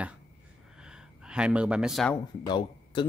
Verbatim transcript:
hai mươi ba mét sáu, độ cứng